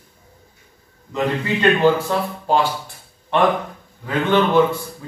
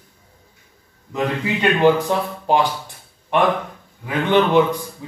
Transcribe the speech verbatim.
the repeated works of past or regular works